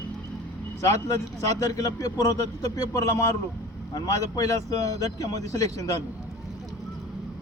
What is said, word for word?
सातला सात तारखेला पेपर होता, तिथं पेपरला मारलो आणि माझं पहिल्याच झटक्यामध्ये सिलेक्शन झालं.